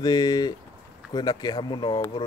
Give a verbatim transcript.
Thĩ kwĩna kĩeha mũno.